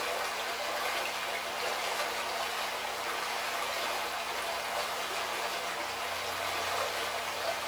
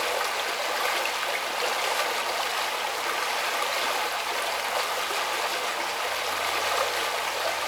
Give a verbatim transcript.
(no speech)